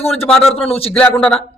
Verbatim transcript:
గురించి మాట్లాడుతున్నావు నువ్వు సిగ్గు లేకుండానా?